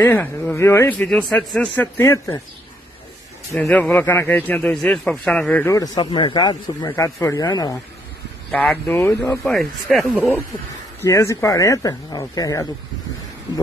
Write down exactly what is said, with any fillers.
Viu aí? Pediu setecentos e setenta. Entendeu? Vou colocar na carretinha dois eixos pra puxar na verdura, só pro mercado, supermercado Floriano, ó. Tá doido, rapaz. Você é louco. quinhentos e quarenta. Ó, o Q R do